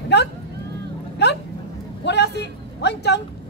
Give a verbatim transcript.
一、二、我哋一試穩陣。